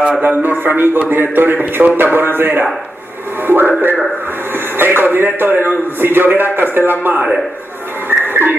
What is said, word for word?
Dal nostro amico direttore Picciotta, buonasera. Buonasera. Ecco direttore, non si giocherà a Castellammare?